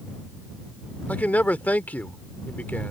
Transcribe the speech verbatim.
I can never thank you, he began.